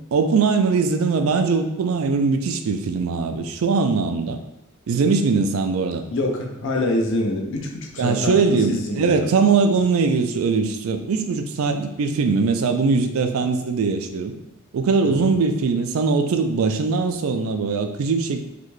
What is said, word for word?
Oppenheimer'ı izledim ve bence Oppenheimer müthiş bir film abi. Şu anlamda. İzlemiş miydin sen bu arada? Yok, hala izlemedim. Üç buçuk Yani saat şöyle nasıl diyeyim. izleyeyim Evet, ya? tam olarak onunla ilgili söylemek istiyorum. Üç buçuk saatlik bir filmi. Mesela bunu Yüzükler Efendisi'de de yaşıyorum. O kadar uzun bir filmi sana oturup başından sonuna böyle akıcı bir şekilde